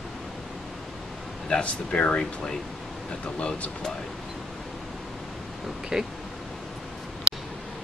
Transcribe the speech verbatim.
And that's the bearing plate that the load's applied. Okay.